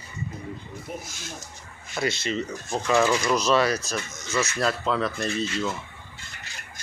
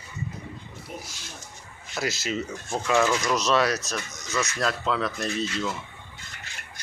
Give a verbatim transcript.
Рішив, поки розгружається, засняти пам'ятне відео.